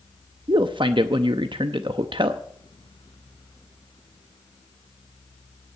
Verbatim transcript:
You'll find it when you return to the hotel.